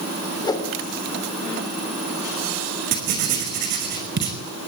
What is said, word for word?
(no speech)